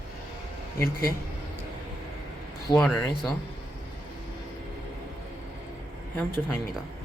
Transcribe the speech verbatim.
이렇게 부활을 해서 헤엄쳐 다닙니다.